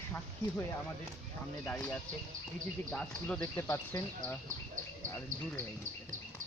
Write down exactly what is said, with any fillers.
সাক্ষী হয়ে আমাদের সামনে দাঁড়িয়ে আছে। এই যে যে গাছগুলো দেখতে পাচ্ছেন আর দূরে হয়ে গেছে।